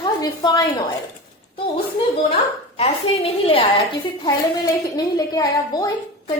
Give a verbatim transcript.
refine oil, तो उसमें वो ना ऐसे नहीं ले आया, किसी थैले में ले नहीं लेके आया, वो एक